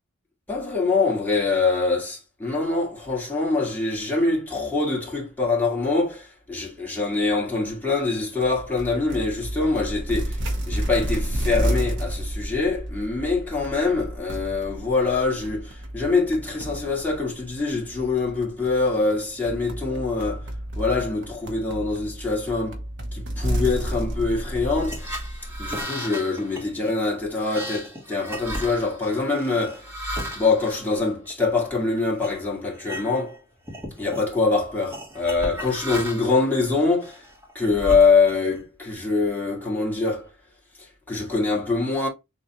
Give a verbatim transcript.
Pas vraiment en vrai. euh, c- non, non, franchement, moi j'ai j'ai jamais eu trop de trucs paranormaux. J- J'en ai entendu plein des histoires, plein d'amis, mais justement, moi j'ai été, j'ai pas été fermé à ce sujet, mais quand même, euh, voilà, j'ai jamais été très sensible à ça. Comme je te disais, j'ai toujours eu un peu peur. Euh, si admettons, euh, voilà, je me trouvais dans, dans une situation un- qui pouvait être un peu effrayante. Du coup, je, je me mettais direct dans la tête, ah, tête, il y a un fantôme, tu vois, genre par exemple, même. euh, Bon, quand je suis dans un petit appart comme le mien, par exemple, actuellement, il n'y a pas de quoi avoir peur. Euh, quand je suis dans une grande maison, que, euh, que je, comment dire, que je connais un peu moins,